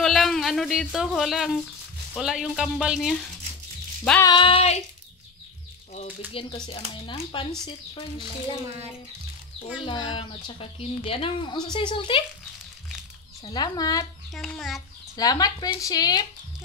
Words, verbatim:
Walang ano dito, walang wala yung kambal niya. Bye! Oh, bigyan ko si Amay ng pansit, friendship. Salamat. Ulam at saka kindi. Anong uso sa'yo, Sulti? Salamat. Salamat. Salamat, friendship.